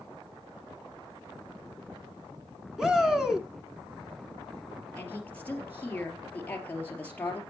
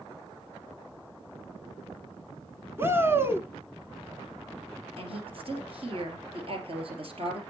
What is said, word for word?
And he could still hear the echoes of the startled